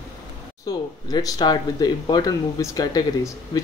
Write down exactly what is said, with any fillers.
So let's start with the important movies categories which